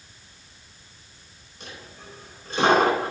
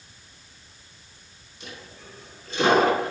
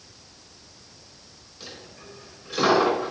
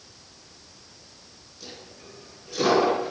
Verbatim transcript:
(no speech)